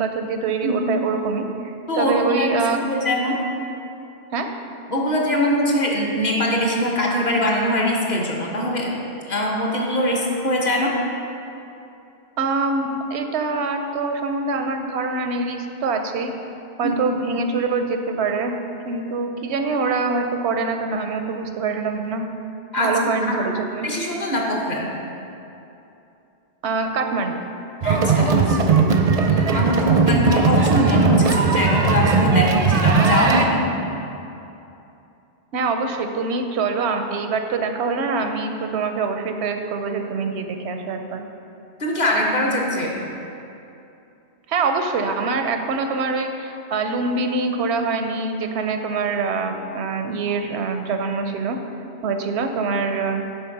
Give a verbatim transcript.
পাথর দিয়ে তৈরি, ওটা ওরকমই। তবে ওই হ্যাঁ ওগুলো যেমন হচ্ছে নেপালে বেশিরভাগ কাঠের বাড়ি বানানো হয় রিস্কের জন্য, তাহলে মতিগুলো রিস্ক হয়ে যায় না? এটা তো সম্বন্ধে আমার ধারণা নেই, রিস্ক তো আছেই, হয়তো ভেঙে চুরেও যেতে পারে, কিন্তু কি জানি ওরা হয়তো করে না কেন, আমিও তো বুঝতে পারলাম না। ভালো হয় না ধরে চলবে। বেশি সুন্দর না পোখরান? কাঠমান্ডু। হ্যাঁ অবশ্যই তুমি চলো, এইবার তো দেখা হলো না, আমি তো তোমাকে অবশ্যই সাজেস্ট করবো যে তুমি গিয়ে দেখে আসো একবার। তুমি কি আরেকবার যাচ্ছে? হ্যাঁ অবশ্যই, আমার এখনো তোমার ওই লুম্বিনী ঘোরা হয়নি, যেখানে তোমার ইয়ের জন্ম ছিল হয়েছিল তোমার